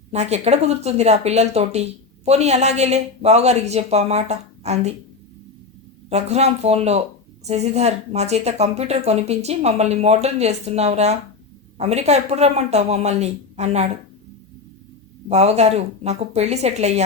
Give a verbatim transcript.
నాకెక్కడ కుదురుతుందిరా పిల్లలతోటి, పోనీ అలాగేలే బావగారికి చెప్పా మాట అంది. రఘురాం ఫోన్లో, శశిధర్ మా చేత కంప్యూటర్ కొనిపించి మమ్మల్ని మోడర్న్ చేస్తున్నావురా, అమెరికా ఎప్పుడు రమ్మంటావు మమ్మల్ని అన్నాడు. బావగారు నాకు పెళ్లి సెటిల్ అయ్యా